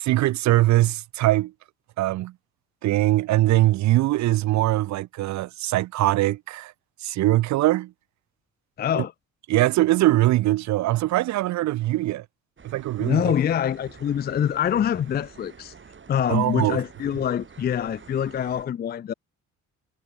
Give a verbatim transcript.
Secret Service type um, thing, and then you is more of like a psychotic serial killer. Oh. Yeah, it's a, it's a really good show. I'm surprised you haven't heard of You yet. It's like a really No, good yeah, I, I totally miss it. I don't have Netflix, um, oh. which I feel like, yeah, I feel like I often wind up